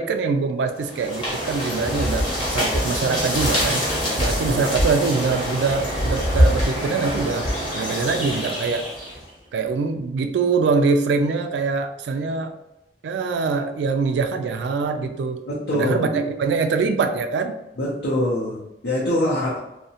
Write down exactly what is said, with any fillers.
Kan yang bombastis kayak gitu kan sebenarnya udah masyarakat juga kan. Tapi masyarakat itu nanti udah udah udah cara berpikirnya nanti udah beda lagi, nggak kayak kayak um gitu doang di frame-nya, kayak misalnya ya yang ini jahat jahat gitu. Padahal Betul, banyak banyak yang terlibat ya kan. betul. Ya itu